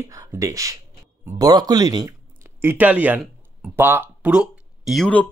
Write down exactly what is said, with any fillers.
দেশ। ব্রকোলিনি ইটালিয়ান বা পুরো ইউরোপ